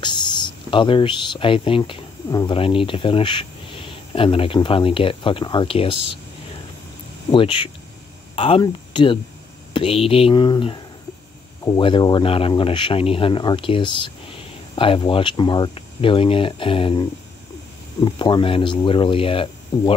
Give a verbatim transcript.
others, I think, that I need to finish. And then I can finally get fucking Arceus. Which, I'm debating whether or not I'm going to shiny hunt Arceus. I have watched Mark doing it, and poor man is literally at what